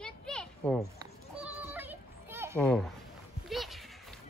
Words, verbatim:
やって、うん、こういって、うん、で